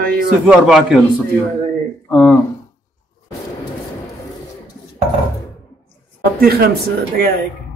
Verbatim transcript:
أيوة. صفر أربعة كيلو سطيو. أيوة. آه. أعطيه خمس دقائق.